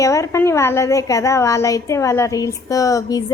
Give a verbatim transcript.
ఎవరి పని వాళ్ళదే కదా, వాళ్ళైతే వాళ్ళ రీల్స్తో బిజీ